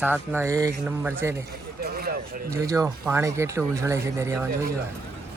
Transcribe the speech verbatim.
રાતનો એક નંબર છે ને જોજો પાણી કેટલું ઉછળે છે દરિયામાં જોજો